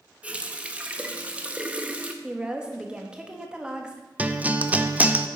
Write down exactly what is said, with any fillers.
He rose and began kicking at the logs.